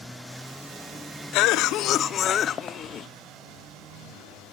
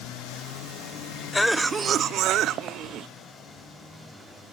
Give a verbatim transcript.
(no speech)